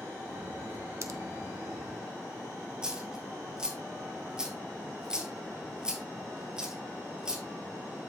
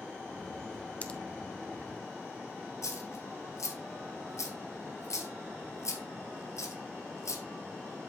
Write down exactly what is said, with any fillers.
(no speech)